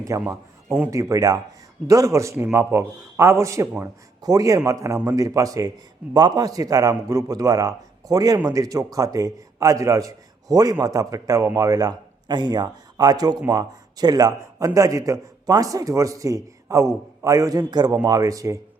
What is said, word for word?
સંખ્યામાં ઉમટી પડ્યા. દર વર્ષની માફક આ વર્ષે પણ ખોડિયાર માતાના મંદિર પાસે બાપા સીતારામ ગ્રુપ દ્વારા ખોડિયાર મંદિર ચોક ખાતે આજરોજ હોળી માતા પ્રગટાવવામાં આવેલા. અહીંયા આ ચોકમાં છેલ્લા અંદાજિત પાંસઠ વર્ષથી આવું આયોજન કરવામાં આવે છે.